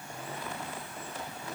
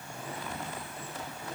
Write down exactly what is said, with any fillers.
(no speech)